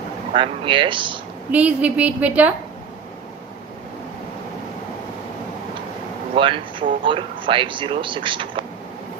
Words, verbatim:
Um, yes. Please repeat, beta. One four five zero six two.